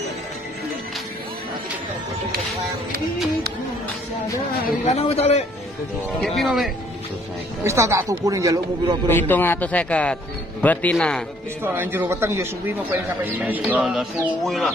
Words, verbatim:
Kana wis ale. Kayak pino le? Wis tak tak tuku ning njalukmu piro-piro. hitung atus seket betina. Wis to anjir weteng ya suwi kok pengen sampai. Ya suwi lah.